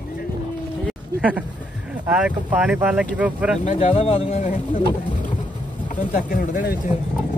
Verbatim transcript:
आ पानी पान लगी पे ऊपर मैं ज्यादा पा दूंगा तुम चक के सुट देना